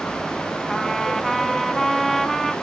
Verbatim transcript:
(no speech)